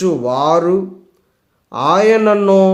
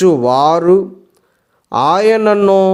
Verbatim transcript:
వారు ఆయనను